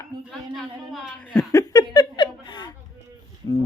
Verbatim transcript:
หลังจากเมื่อวานเนี่ยปัญหาก็คือ